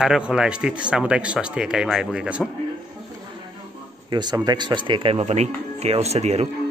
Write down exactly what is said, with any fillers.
धाराखोला स्थित सामुदायिक स्वास्थ्य एकाइमा आइपुगेका छौं। यो सामुदायिक स्वास्थ्य एकाइमा पनि केही औषधिहरू